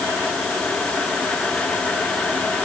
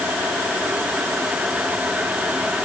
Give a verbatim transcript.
(no speech)